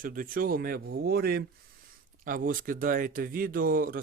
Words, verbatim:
Щодо цього ми обговорюємо, або скидаєте відео,